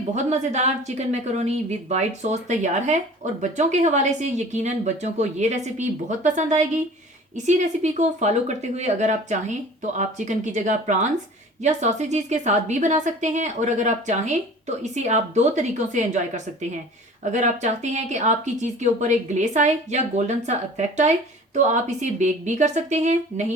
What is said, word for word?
बहुत मज़ेदार chicken macaroni with white sauce तैयार है और बच्चों के हवाले से यकीनन बच्चों को ये रेसिपी बहुत पसंद आएगी। इसी रेसिपी को फॉलो करते हुए अगर आप चाहें तो आप चिकन की जगह प्रॉन्स या सॉसेजेस के साथ भी बना सकते हैं और अगर आप चाहें तो इसे आप दो तरीकों से एंजॉय कर सकते हैं। अगर आप चाहते हैं कि आपकी चीज़ के ऊपर एक ग्लेस आए या गोल्डन सा इफेक्ट आए तो आप इसे बेक भी कर सकते हैं, नहीं